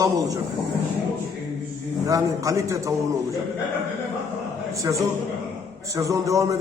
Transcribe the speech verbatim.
olacak. Yani kalite tavuğun olacak. Sezon sezon devam edecek.